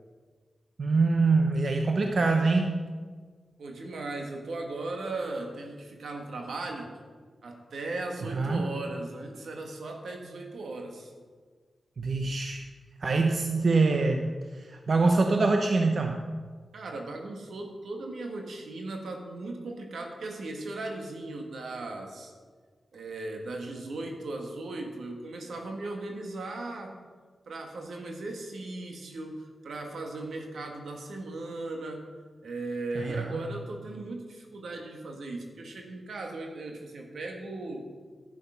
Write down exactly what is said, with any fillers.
Hum, e aí complicado, hein? Pô, demais. Eu tô agora tendo que ficar no trabalho até às oito Aham. horas. Antes era só até dezoito horas. Vixe. Aí você bagunçou toda a rotina, então. Cara, bagunçou toda a minha rotina, tá muito complicado, porque assim, esse horáriozinho das, é, das dezoito às oito eu começava a me organizar para fazer um exercício, para fazer o mercado da semana, é, e agora Aham. eu tô tendo muita dificuldade de fazer isso, porque eu chego em casa, eu, eu, tipo assim, eu pego.